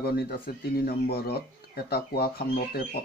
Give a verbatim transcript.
গণিত আছে তিনি নম্বৰত এটা কোৱা খামতে